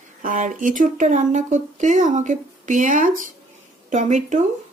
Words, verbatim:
আর এঁচোড়টা রান্না করতে আমাকে পেঁয়াজ, টমেটো